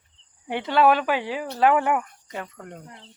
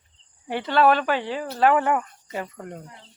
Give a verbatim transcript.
इथं लावायला पाहिजे, लावा लावा, काय प्रॉब्लेम नाही.